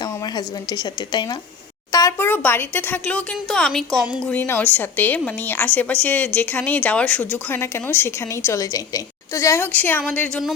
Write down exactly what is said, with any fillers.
আমার হাজব্যান্ডের সাথে, তাই না? তারপরও বাড়িতে থাকলেও কিন্তু আমি কম ঘুরি না ওর সাথে, মানে আশেপাশে যেখানেই যাওয়ার সুযোগ হয় না কেন সেখানেই চলে যাই। তো যাই হোক, সে আমাদের জন্য